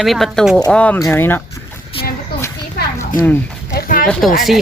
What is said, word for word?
มีประตูอ้อมแถวนี้เนาะประตูสีฝั่งเนาะอืมประตูสี